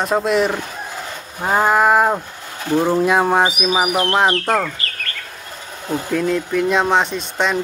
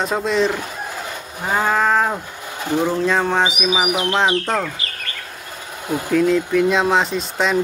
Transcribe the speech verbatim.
sopir. Wow, burungnya masih manto-manto, upin-ipinnya masih stand